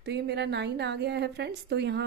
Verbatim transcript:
तो ये मेरा नाइन आ गया है फ्रेंड्स। तो यहाँ